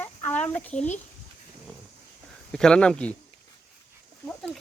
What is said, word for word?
আবার আমরা খেলি। খেলার নাম কি?